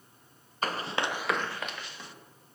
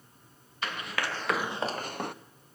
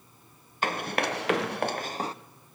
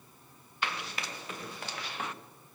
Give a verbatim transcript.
(no speech)